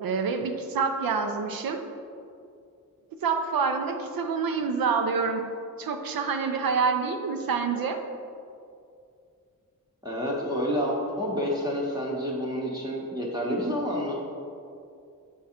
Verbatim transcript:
Ve bir kitap yazmışım. Kitap fuarında kitabımı imzalıyorum. Çok şahane bir hayal değil mi sence? Evet öyle ama beş sene sence bunun için yeterli bir zaman mı?